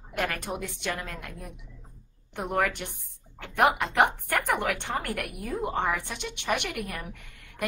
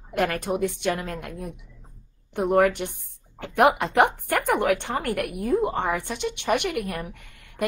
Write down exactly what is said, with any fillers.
And I told this gentleman, you know, the Lord just, I felt, I felt, sense the Lord taught me that you are such a treasure to him, that